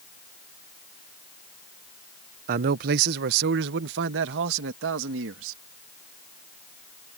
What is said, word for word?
I know places where soldiers wouldn't find that horse in a thousand years.